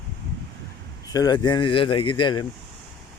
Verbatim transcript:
Şöyle denize de gidelim.